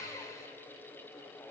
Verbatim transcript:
(no speech)